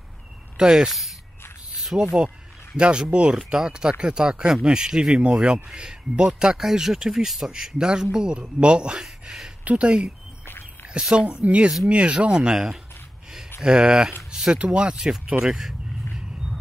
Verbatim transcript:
To jest słowo daszbur, tak? Takie, tak myśliwi mówią, bo taka jest rzeczywistość. Daszbur, bo tutaj są niezmierzone e, sytuacje, w których